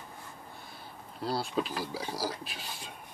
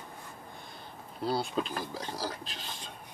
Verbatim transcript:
Let's put the lid back on it. Just